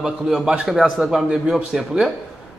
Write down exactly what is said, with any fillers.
bakılıyor. Başka bir hastalık var mı diye biyopsi yapılıyor.